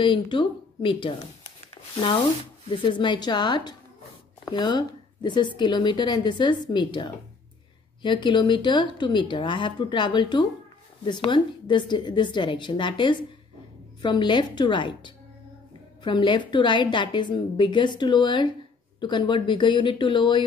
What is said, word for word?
into meter. Now this is my chart. Here this is kilometer and this is meter. Here kilometer to meter. I have to travel to this one, this, this direction. That is from left to right. From left to right, that is biggest to lower. To convert bigger unit to lower unit.